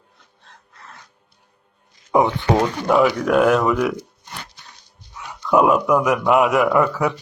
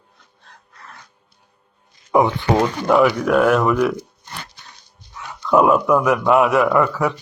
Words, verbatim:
ਅਫਸੋਸਨਾਕ ਜਿਹਾ ਇਹੋ ਜਿਹੇ ਹਾਲਾਤਾਂ ਦੇ ਨਾ ਜਾਇਆ ਕਰ।